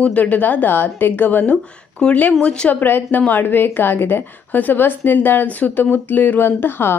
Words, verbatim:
ದೊಡ್ಡದಾದ ತೆಗ್ಗವನ್ನು ಕೂಡಲೇ ಮುಚ್ಚುವ ಪ್ರಯತ್ನ ಮಾಡಬೇಕಾಗಿದೆ. ಹೊಸ ಬಸ್ ನಿಲ್ದಾಣದ ಸುತ್ತಮುತ್ತಲೂ ಇರುವಂತಹ